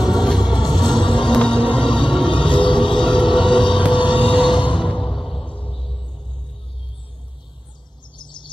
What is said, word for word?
(no speech)